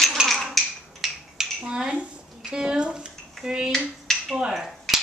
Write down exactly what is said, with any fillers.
One, two, three, four.